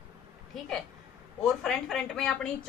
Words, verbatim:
ठीक है। और फ्रंट फ्रंट में अपनी